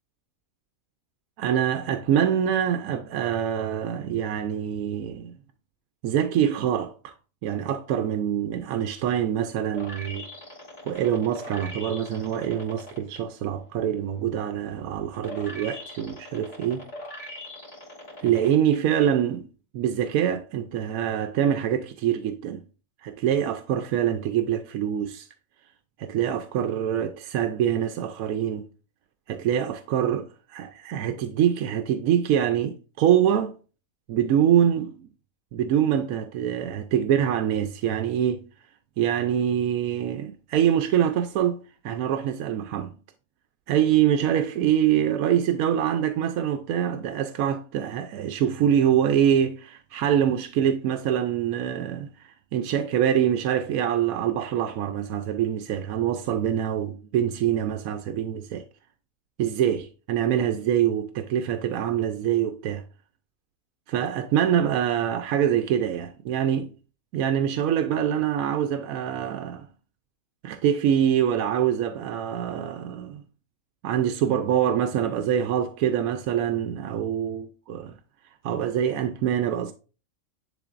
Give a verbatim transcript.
أنا أتمنى أبقى يعني ذكي خارق، يعني أكتر من من أينشتاين مثلا و- وإيلون ماسك، على اعتبار مثلا هو إيلون ماسك الشخص العبقري اللي موجود على على الأرض دلوقتي ومش عارف إيه. لأني فعلا بالذكاء أنت هتعمل حاجات كتير جدا، هتلاقي أفكار فعلا تجيب لك فلوس، هتلاقي أفكار تساعد بيها ناس آخرين، هتلاقي أفكار هتديك هتديك يعني قوة بدون بدون ما انت هت- هتجبرها على الناس. يعني ايه؟ يعني اي مشكلة هتحصل احنا نروح نسأل محمد. اي مش عارف ايه رئيس الدولة عندك مثلا وبتاع ده اذكى واحد، ه- شوفوا لي هو ايه حل مشكلة مثلا آه، انشاء كباري مش عارف ايه على على البحر الاحمر مثلا على سبيل المثال، هنوصل بينها وبين سينا مثلا على سبيل المثال. ازاي هنعملها ازاي وبتكلفة هتبقى عاملة ازاي وبتاع. فاتمنى ابقى حاجة زي كده يعني يعني يعني مش هقول لك بقى اللي انا عاوز ابقى اختفي، ولا عاوز ابقى عندي سوبر باور مثلا ابقى زي هالك كده مثلا، او او ابقى زي انت مان ابقى